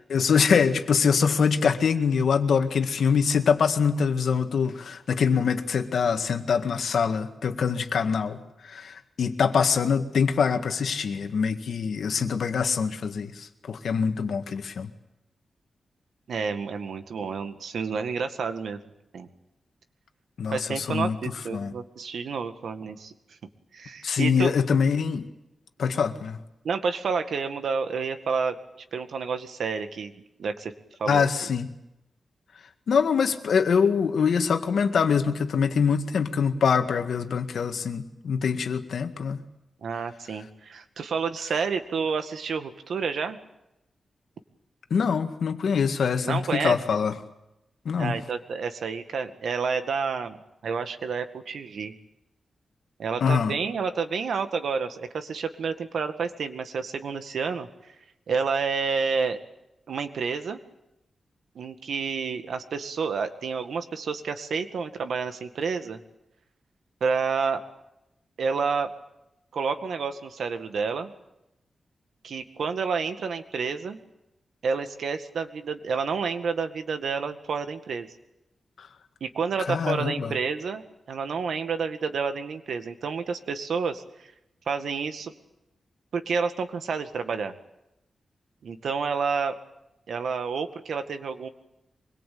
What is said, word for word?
Eu sou, é, tipo assim, eu sou fã de Carteirinha, eu adoro aquele filme. Você tá passando na televisão, eu tô naquele momento que você tá sentado na sala, trocando de canal, e tá passando, eu tenho que parar pra assistir. É meio que eu sinto obrigação de fazer isso, porque é muito bom aquele filme. É, é muito bom, é um dos filmes mais engraçados mesmo que tem. Faz Nossa, eu tempo que sou eu não muito assisto, eu fã. vou assistir de novo falando nisso. E Sim, eu, tu. eu também. Pode falar, né? Não, pode falar, que eu ia mudar, eu ia falar, te perguntar um negócio de série aqui, já que você falou. Ah, sim. Não, não, mas eu, eu ia só comentar mesmo que eu também tem muito tempo que eu não paro pra ver as branquelas assim. Não tem tido tempo, né? Ah, sim. Tu falou de série, tu assistiu Ruptura já? Não, não conheço essa. Não Do que que ela conhece? fala? Ah, Não. então essa aí, cara, ela é da, eu acho que é da Apple T V. Ela tá Ah, bem, ela tá bem alta agora. É que eu assisti a primeira temporada faz tempo, mas foi a segunda esse ano. Ela é uma empresa em que as pessoas, tem algumas pessoas que aceitam ir trabalhar nessa empresa para ela coloca um negócio no cérebro dela que quando ela entra na empresa, ela esquece da vida, ela não lembra da vida dela fora da empresa. E quando ela está fora da caramba. empresa, ela não lembra da vida dela dentro da empresa. Então muitas pessoas fazem isso porque elas estão cansadas de trabalhar. Então ela, ela ou porque ela teve algum